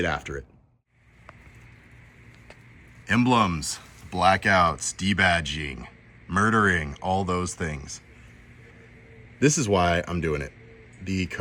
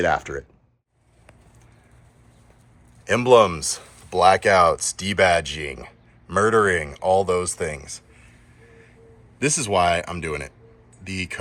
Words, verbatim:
get after it. Emblems, blackouts, debadging, murdering, all those things. This is why I'm doing it. The